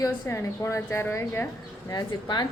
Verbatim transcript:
છે અને પોણા ચાર વાગ્યા ને આજે પાંચ